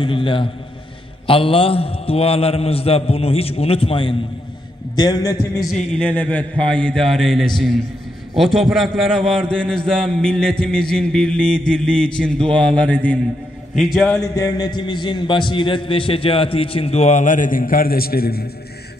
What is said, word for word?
Elhamdülillah. Allah dualarımızda bunu hiç unutmayın. Devletimizi ilelebet payidar eylesin. O topraklara vardığınızda milletimizin birliği dirliği için dualar edin. Ricali devletimizin basiret ve şecaati için dualar edin kardeşlerim.